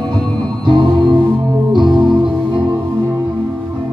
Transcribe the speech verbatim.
(no speech)